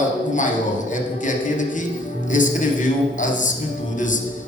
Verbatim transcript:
o maior, é porque aquele que escreveu as Escrituras